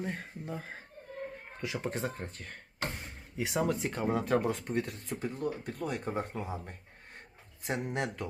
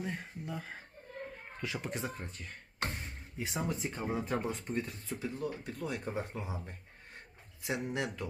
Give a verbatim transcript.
на... Тут ще поки закриті. І саме цікаве, нам треба розповітрити цю підлогу, підлогу, яка вверх ногами. Це не добре.